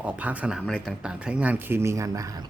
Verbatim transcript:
ออกภาคสนามอะไรต่างๆใช้งานเคมีงานอาหาร